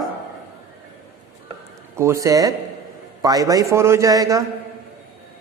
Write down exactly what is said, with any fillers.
Cosec pi by four हो जाएगा।